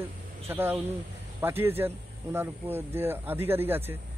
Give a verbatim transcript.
সেটা উনি পাঠিয়েছেন ওনার যে আধিকারিক আছে